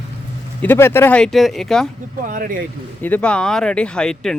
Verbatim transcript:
ഇതിപ്പോൾ എത്ര ഹൈറ്റ് ഇക്ക? ഇതിപ്പോൾ ആറടി ഹൈറ്റ് ഉണ്ട്. ഇതിപ്പോൾ ആറടി ഹൈറ്റ് ഉണ്ട്.